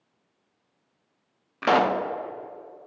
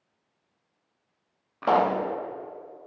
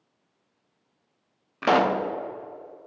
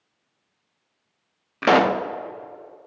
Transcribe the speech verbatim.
(no speech)